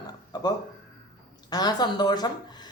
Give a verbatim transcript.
അപ്പോൾ ആ സന്തോഷം